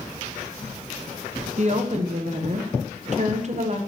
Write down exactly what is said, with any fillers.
He opens a minute. Turn to the left.